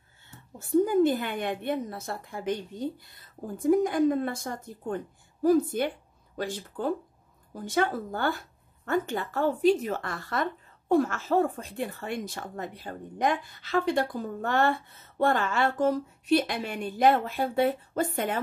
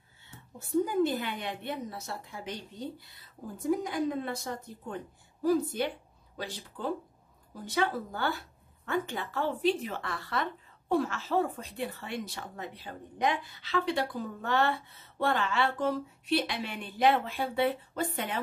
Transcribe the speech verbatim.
وصلنا للنهايه ديال النشاط حبايبي، ونتمنى ان النشاط يكون ممتع وعجبكم، وان شاء الله غنتلاقاو فيديو اخر ومع حروف وحدين اخرين ان شاء الله بحول الله. حفظكم الله ورعاكم في امان الله وحفظه، والسلام